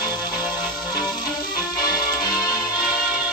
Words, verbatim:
(no speech)